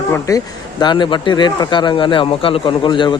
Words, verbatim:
దాన్ని బట్టి రేట్ ప్రకారంగానే అమ్మకాలు కొనుగోలు జరుగుతాయి.